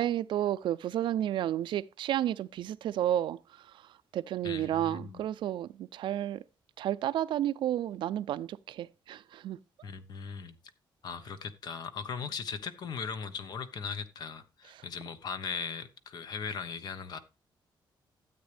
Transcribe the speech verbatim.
다행히도 그 부사장님이랑 음식 취향이 좀 비슷해서 대표님이랑 음. 그래서 잘 잘 따라다니고 나는 만족해. 음. 음. 아, 그렇겠다. 아, 그럼 혹시 재택근무 이런 건 좀 어렵긴 하겠다. 이제 뭐 밤에 그 해외랑 얘기하는 거